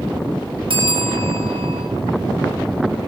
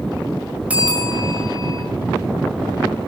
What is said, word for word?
(no speech)